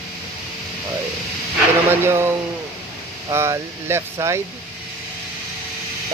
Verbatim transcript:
Uh, ito naman yung uh, left side.